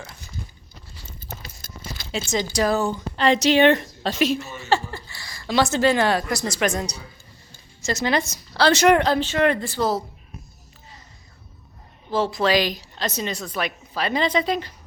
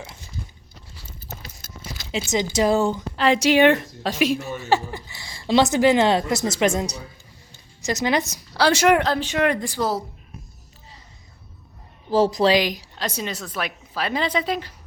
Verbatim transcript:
It's a doe, a deer, a female. It must have been a Christmas present. Six minutes? I'm sure. I'm sure this will will play as soon as it's like five minutes, I think.